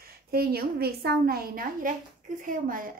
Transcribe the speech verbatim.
Thì những việc sau này nó gì đây, cứ theo mà